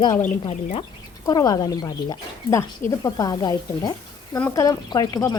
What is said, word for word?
ആവാനും പാടില്ല, കുറവാകാനും പാടില്ല. ഇതാ ഇതിപ്പോൾ പാകമായിട്ടുണ്ട്. നമുക്കത് കുഴക്കുമ്പോൾ